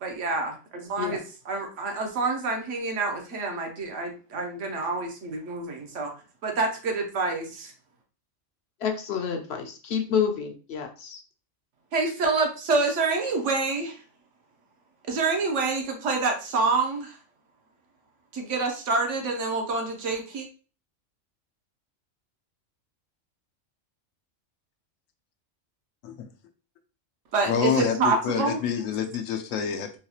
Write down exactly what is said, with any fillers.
But yeah, as long as, I, as long as I'm hanging out with him, I do, I, I'm gonna always be moving, so, but that's good advice. Excellent advice. Keep moving, yes. Hey, Philip, so is there any way, is there any way you could play that song to get us started, and then we'll go into J P? But well, is it possible? Me, let me just say